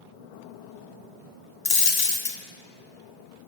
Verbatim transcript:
(no speech)